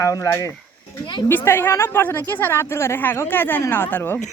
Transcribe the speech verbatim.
खाउनु लागे बिस्तारै खाउन पर्छ नि के साह्रो आतुर गरेर खाएको कहाँ जानु न हतार भयो